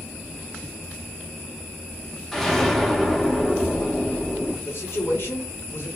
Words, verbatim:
The situation was a